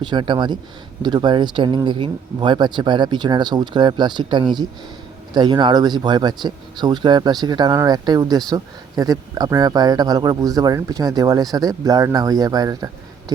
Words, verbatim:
পিছনেরটা মাদি। দুটো পায়রার স্ট্যান্ডিং দেখে নিন, ভয় পাচ্ছে পায়রা। পিছনে একটা সবুজ কালারের প্লাস্টিক টাঙিয়েছি, তাই জন্য আরও বেশি ভয় পাচ্ছে। সবুজ কালারের প্লাস্টিকটা টাঙানোর একটাই উদ্দেশ্য, যাতে আপনারা পায়রাটা ভালো করে বুঝতে পারেন, পিছনে দেওয়ালের সাথে ব্লার না হয়ে যায় পায়রাটা।